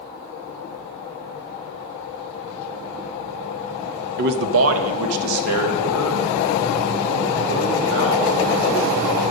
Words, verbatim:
It was the body which despaired of her.